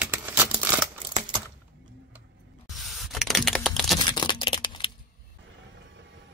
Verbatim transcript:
(no speech)